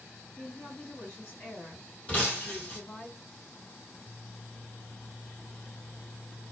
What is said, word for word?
To inhale the delicious air. Breathe to life.